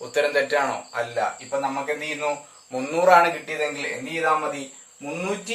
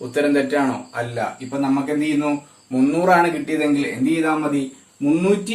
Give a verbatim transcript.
ഉത്തരം തെറ്റാണോ? അല്ല. ഇപ്പൊ നമുക്ക് എന്ത് ചെയ്യുന്നു, മുന്നൂറാണ് കിട്ടിയതെങ്കിൽ എന്ത് ചെയ്താൽ മതി, മുന്നൂറ്റി